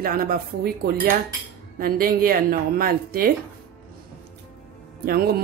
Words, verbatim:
La na ba fruit kolia na ndenge ya normal te yango